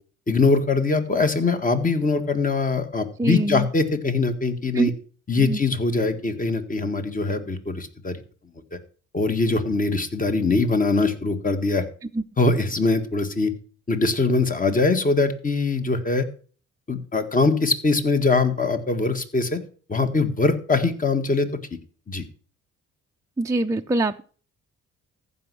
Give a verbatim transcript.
Ignore कर दिया, तो ऐसे में आप भी इग्नोर करना, आप भी जी। चाहते थे कहीं न कहीं कि हुँ, नहीं, ये हुँ। चीज़ हो जाए कि कहीं न कहीं हमारी जो है बिल्कुल रिश्तेदारी खत्म हो जाए। और ये जो हमने रिश्तेदारी नई बनाना शुरू कर दिया है, हुँ, हुँ। तो इसमें थोड़ी-सी डिस्टर्बेंस आ जाए, सो दैट कि जो है अ, काम की स्पेस में जहाँ आपका वर्क स्पेस है, वहाँ पे वर्क का ही काम चले तो ठीक है। जी। जी, बिल्कुल आप